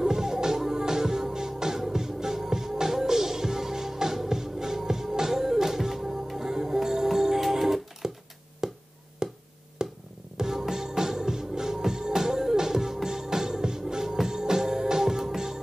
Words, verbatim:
(no speech)